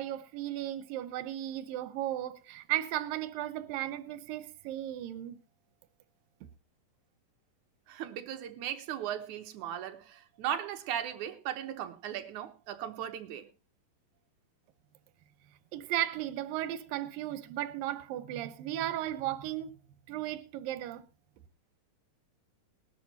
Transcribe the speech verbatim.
your feelings, your worries, your hopes, and someone across the planet will say same. Because it makes the world feel smaller, not in a scary way, but in a com- like you know a comforting way. Exactly, the world is confused but not hopeless. We are all walking through it together.